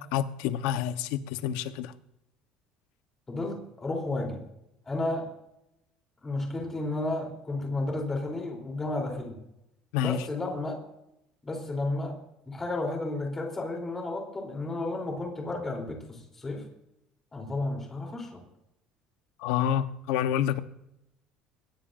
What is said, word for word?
قعدت معاها ست سنين بالشكل ده. فضلت اروح واجي. انا مشكلتي ان انا كنت في مدرسة داخلي وجامعة داخلي. بس ماشي. لما بس لما الحاجة الوحيدة اللي كانت ساعدتني ان انا ابطل ان انا لما كنت برجع البيت في الصيف انا طبعا مش هعرف اشرب. اه طبعا والدك